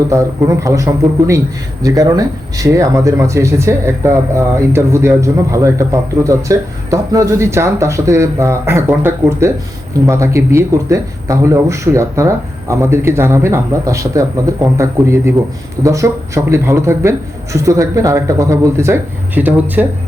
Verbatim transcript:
তার কোনো ভালো সম্পর্ক নেই, যে কারণে সে আমাদের মাঝে এসেছে একটা ইন্টারভিউ দেওয়ার জন্য, ভালো একটা পাত্র চাচ্ছে। তো আপনারা যদি চান তার সাথে কন্ট্যাক্ট করতে বা তাকে বিয়ে করতে, তাহলে অবশ্যই আপনারা আমাদেরকে জানাবেন, আমরা তার সাথে আপনাদের কন্ট্যাক্ট করিয়ে দিব। তো দর্শক সকলেই ভালো থাকবেন, সুস্থ থাকবেন। আর একটা কথা বলতে চাই, সেটা হচ্ছে